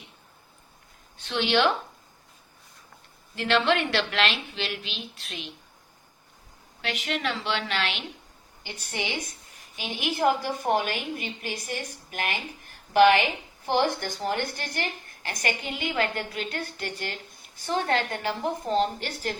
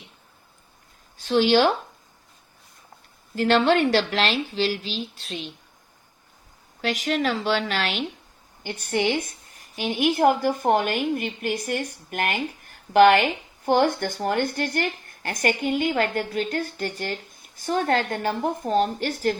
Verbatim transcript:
So here the number in the blank will be three. Question number nine. It says, in each of the following replaces blank by first the smallest digit and secondly by the greatest digit so that the number formed is divisible.